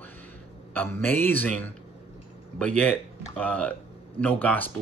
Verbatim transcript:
amazing, but yet uh, no gospel